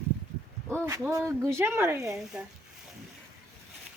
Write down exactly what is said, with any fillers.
ओहो घुसा मर गया था।